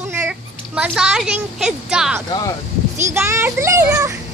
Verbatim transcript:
owner massaging his dog. Oh, see you guys later.